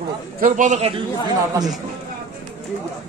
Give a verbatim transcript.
ਫਿਰ ਬਾਅਦ ਕੱਢ ਲਈ ਤੁਸੀਂ ਨਾਲ ਨਾਲ